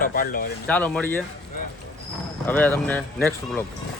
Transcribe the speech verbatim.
ચાલો મળીએ હવે તમને નેક્સ્ટ બ્લોગ.